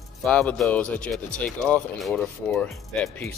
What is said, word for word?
five of those that you have to take off in order for that piece